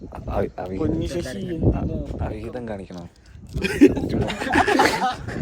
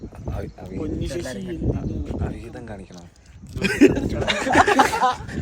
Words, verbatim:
അവിഹിതം കാണിക്കണം.